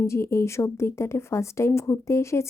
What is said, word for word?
যে এই সব দিকটাতে ফার্স্ট টাইম ঘুরতে এসেছে।